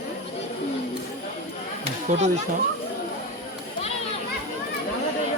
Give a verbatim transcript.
photo తీసినా